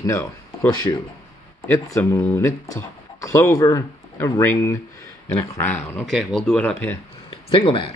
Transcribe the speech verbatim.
No, horseshoe. It's a moon, it's a clover, a ring, and a crown. Okay, we'll do it up here. Single match.